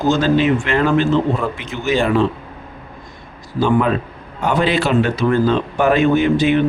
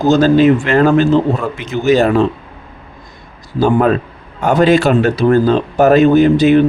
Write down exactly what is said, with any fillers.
തന്നെ വേണമെന്ന് ഉറപ്പിക്കുകയാണ്. നമ്മൾ അവരെ കണ്ടെത്തുമെന്ന് പറയുകയും ചെയ്യുന്നു.